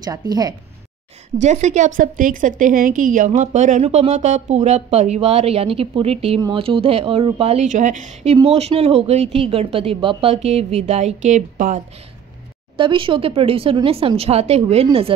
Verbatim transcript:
जाती है। जैसे कि आप सब देख सकते हैं कि यहाँ पर अनुपमा का पूरा परिवार यानी कि पूरी टीम मौजूद है और रूपाली जो है इमोशनल हो गई थी गणपति बप्पा के विदाई के बाद। तभी शो के प्रोड्यूसर उन्हें समझाते हुए नजर